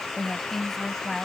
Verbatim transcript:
they have things worthwhile